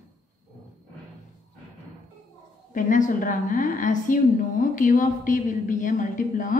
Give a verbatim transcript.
இப்போ என்ன சொல்கிறாங்க, as you know q of t will be a multiple of